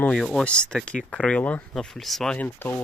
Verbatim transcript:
Ось такі крила на Volkswagen Touareg.